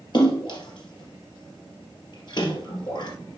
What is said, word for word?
(no speech)